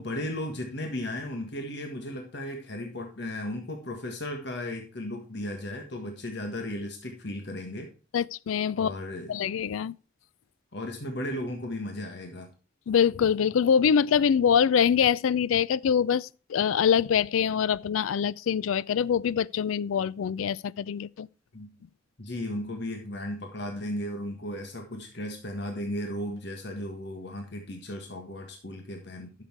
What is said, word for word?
बड़े लोग जितने भी आए उनके लिए मुझे लगता है एक हैरी पॉटर, उनको प्रोफेसर का एक लुक दिया जाए तो बच्चे ज्यादा रियलिस्टिक फील करेंगे। सच में बहुत और अच्छा लगेगा। और इसमें बड़े लोगों को भी मजा आएगा। बिल्कुल बिल्कुल, वो भी मतलब इन्वॉल्व रहेंगे, ऐसा नहीं रहेगा कि वो बस अ, अलग बैठे हैं और अपना अलग से एंजॉय करें, वो भी बच्चों में इन्वॉल्व होंगे ऐसा करेंगे तो। जी, उनको भी एक बैंड पकड़ा देंगे और उनको ऐसा कुछ ड्रेस पहना देंगे, रोब जैसा जो वो वहाँ के टीचर्स हॉगवर्ट्स स्कूल के पहन